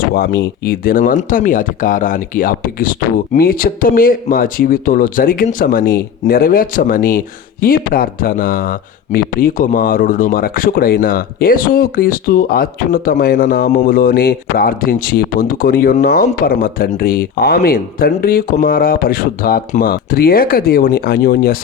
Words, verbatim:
స్వామి, ఈ దినమంతా మీ అధికారానికి అప్పగిస్తూ మీ చిత్తమే మా జీవితంలో జరిగించమని, నెరవేర్చమని ఈ ప్రార్థన మీ ప్రియకుమారుడును మా రక్షకుడైన యేసుక్రీస్తు అత్యున్నతమైన నామములోనే ప్రార్థించి పొందుకొని ఉన్నాం పరమ తండ్రి. ఆమేన్. తండ్రి, కుమార, పరిశుద్ధాత్మ త్రియేక దేవుని అన్యోన్య